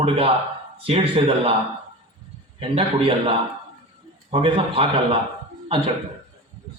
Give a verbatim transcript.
ಹುಡುಗ ಸೀಡ್ ಸೇದಲ್ಲ, ಹೆಂಡ ಕುಡಿಯಲ್ಲ, ಹೊಗೆ ಸಹ ಹಾಕಲ್ಲ ಅಂತ ಹೇಳ್ತಾರೆ.